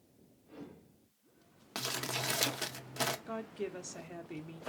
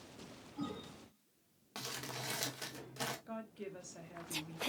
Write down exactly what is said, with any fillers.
God give us a happy week.